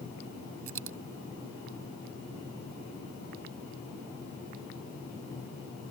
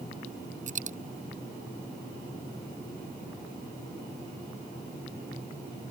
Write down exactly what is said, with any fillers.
(no speech)